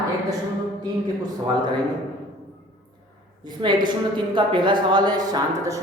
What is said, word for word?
एक दशमलव तीन के कुछ सवाल करेंगे, जिसमें एक दशमलव तीन का पहला सवाल है शांत दशमलव